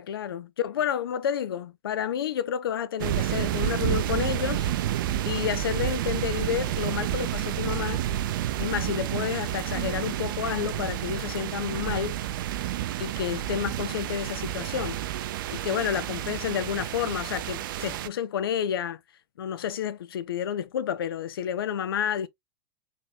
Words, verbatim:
Claro. Yo, bueno, como te digo, para mí yo creo que vas a tener que hacer una reunión con ellos y hacerles entender y ver lo mal que le pasó a tu mamá. Es más, si le puedes hasta exagerar un poco, hazlo para que ellos se sientan mal y que estén más conscientes de esa situación. Y que, bueno, la compensen de alguna forma, o sea, que se excusen con ella. No, no sé si, se- si pidieron disculpas, pero decirle, bueno, mamá,